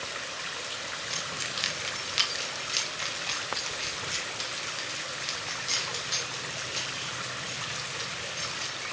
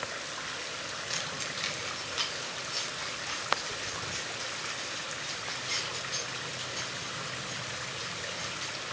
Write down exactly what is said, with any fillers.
(no speech)